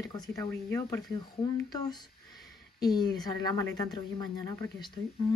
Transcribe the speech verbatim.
Cosita Uri y yo, por fin juntos. Y sale la maleta entre hoy y mañana porque estoy muy